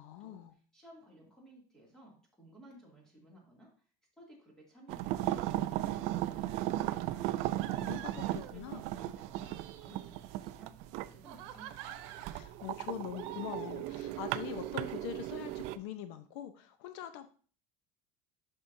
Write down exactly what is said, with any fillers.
또 어. 시험 관련 커뮤니티에서 궁금한 점을 질문하거나 스터디 그룹에 참여하면 시간이 훨씬 빨라져요. 그런 방법이 그래서 있구나. 어, 조언 너무 고마워. 아직 어떤 교재를 써야 할지 고민이 많고 혼자 하다